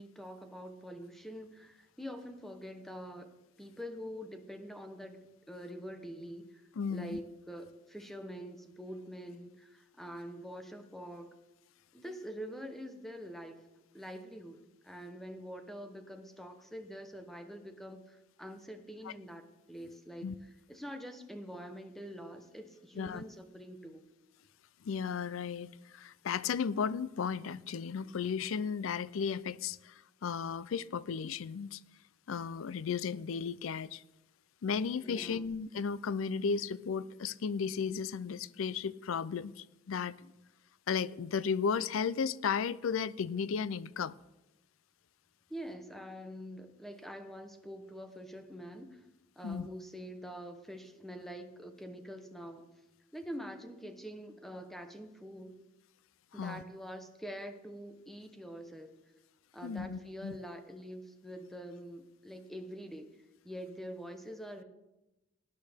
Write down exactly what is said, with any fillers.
we talk about pollution, we often forget the people who depend on the uh, river daily, like Mm. uh, fishermen, boatmen, and washerfolk. This river is their life, livelihood, and when water becomes toxic, their survival become uncertain in that place. Like it's not just environmental loss; it's Yeah. human suffering too. Yeah, right. That's an important point, actually. You know, pollution directly affects uh, fish populations, uh, reducing daily catch. Many Yeah. fishing, you know, communities report skin diseases and respiratory problems. That, like, the river's health is tied to their dignity and income. Yes, and like I once spoke to a fisherman uh, who said the fish smell like uh, chemicals now. Like imagine catching uh, catching food Huh. that you are scared to eat yourself. Uh, that fear li lives with them like every day. Yet their voices are